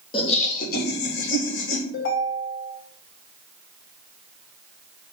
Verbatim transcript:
(no speech)